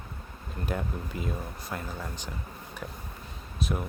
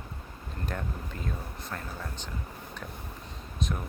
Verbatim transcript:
and that will be your final answer. Okay, so